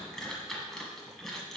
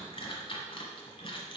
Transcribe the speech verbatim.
(no speech)